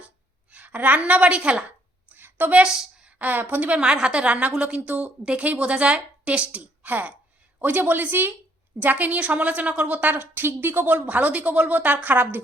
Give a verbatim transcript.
রান্নাবাড়ি খেলা। তো বেশ ফন্দীপের মায়ের হাতের রান্নাগুলো কিন্তু দেখেই বোঝা যায় টেস্টি। হ্যাঁ, ওই যে বলেছি যাকে নিয়ে সমালোচনা করব তার ঠিক দিকও বলবো, ভালো দিকও বলবো, তার খারাপ দিক